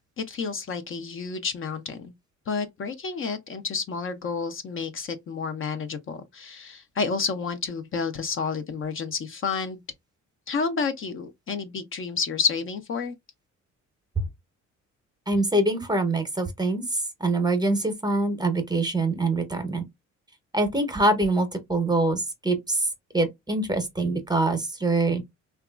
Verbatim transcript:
It feels like a huge mountain, but breaking it into smaller goals makes it more manageable. I also want to build a solid emergency fund. How about you? Any big dreams you're saving for? I'm saving for a mix of things: an emergency fund, a vacation, and retirement. I think having multiple goals keeps it interesting because you're